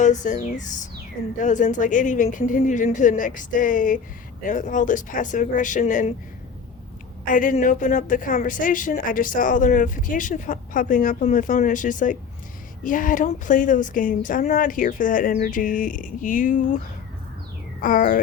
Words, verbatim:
dozens and dozens. Like, it even continued into the next day, you know, all this passive aggression, and I didn't open up the conversation. I just saw all the notifications pop- popping up on my phone, and it's just like, yeah, I don't play those games. I'm not here for that energy. You are